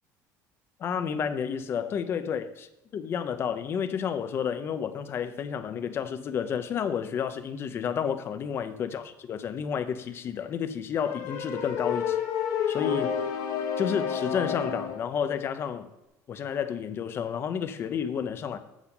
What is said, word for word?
啊，明白你的意思了。对对对，是一样的道理。因为就像我说的，因为我刚才分享的那个教师资格证，虽然我的学校是英制学校，但我考了另外一个教师资格证，另外一个体系的，那个体系要比英制的更高一级。所以就是持证上岗，然后再加上我现在在读研究生，然后那个学历如果能上来。